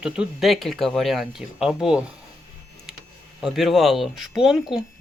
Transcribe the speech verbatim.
То тут декілька варіантів. Або обірвало шпонку,